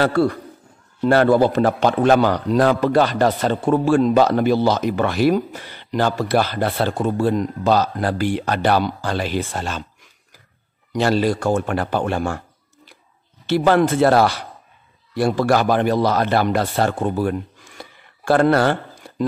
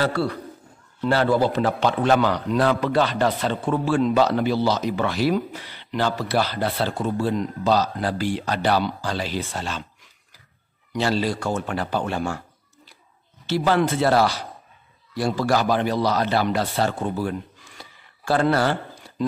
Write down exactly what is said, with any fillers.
ke na dua buah pendapat ulama, na pegah dasar kurban bak Nabi Allah Ibrahim, na pegah dasar kurban bak Nabi Adam alaihi salam. Nyan le kaul pendapat ulama. Kiban sejarah yang pegah bak Nabi Allah Adam dasar kurban. Karena